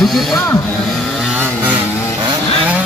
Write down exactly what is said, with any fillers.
Dikit pa.